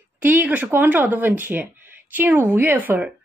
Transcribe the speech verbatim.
第一个是光照的问题，进入五月份，